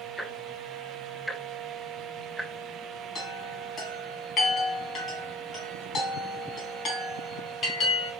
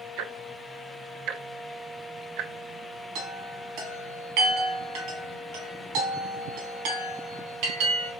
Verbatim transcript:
(no speech)